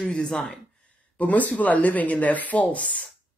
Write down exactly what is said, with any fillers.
true design. But most people are living in their false